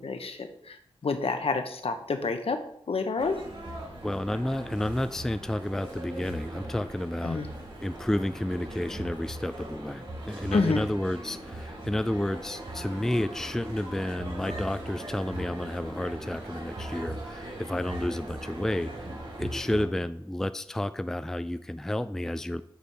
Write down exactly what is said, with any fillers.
relationship. Would that have stopped the breakup later on? Well, and I'm not, and I'm not saying talk about the beginning. I'm talking about Mhm. improving communication every step of the way. In, in Mhm. other words, in other words, to me, it shouldn't have been my doctor's telling me I'm going to have a heart attack in the next year if I don't lose a bunch of weight. It should have been, let's talk about how you can help me as you're